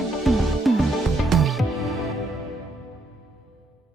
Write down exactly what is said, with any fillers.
(no speech)